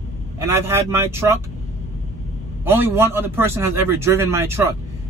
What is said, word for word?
and I've had my truck. Only one other person has ever driven my truck.